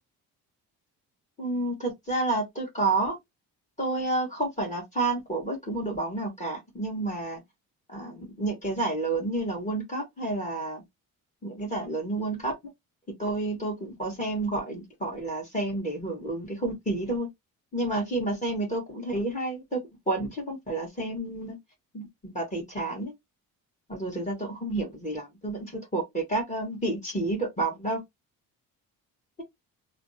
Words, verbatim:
Ừm, thật ra là tôi có. Tôi, ơ, không phải là fan của bất cứ một đội bóng nào cả, nhưng mà, à, những cái giải lớn như là World Cup hay là những cái giải lớn như World Cup ấy, thì tôi tôi cũng có xem, gọi gọi là xem để hưởng ứng cái không khí thôi. Nhưng mà khi mà xem thì tôi cũng thấy hay, tôi cũng cuốn chứ không phải là xem và thấy chán ấy. Mặc dù thực ra tôi cũng không hiểu gì lắm, tôi vẫn chưa thuộc về các ờ, vị trí đội bóng đâu.